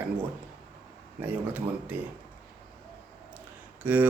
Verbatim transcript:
การโหวตนายกรัฐมนตรีคือ